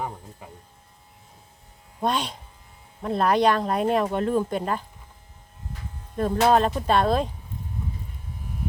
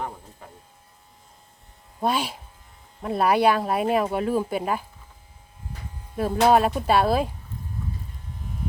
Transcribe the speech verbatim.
มาเหมือนกันไก่ว้ายมันหลายอย่างหลายแนวก็ลืมเป็นได้เริ่มรอแล้วคุณตาเอ้ย